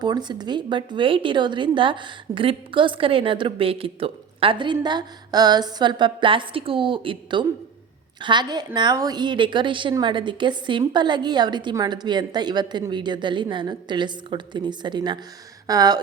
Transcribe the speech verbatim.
ಪೋಣಿಸಿದ್ವಿ. But weight ಇರೋದ್ರಿಂದ ಗ್ರಿಪ್ಗೋಸ್ಕರ ಏನಾದರೂ ಬೇಕಿತ್ತು, ಅದರಿಂದ ಸ್ವಲ್ಪ ಪ್ಲಾಸ್ಟಿಕ್ಕು ಇತ್ತು. ಹಾಗೆ ನಾವು ಈ ಡೆಕೋರೇಷನ್ ಮಾಡೋದಕ್ಕೆ ಸಿಂಪಲ್ಲಾಗಿ ಯಾವ ರೀತಿ ಮಾಡಿದ್ವಿ ಅಂತ ಇವತ್ತಿನ ವಿಡಿಯೋದಲ್ಲಿ ನಾನು ತಿಳಿಸ್ಕೊಡ್ತೀನಿ, ಸರಿನಾ.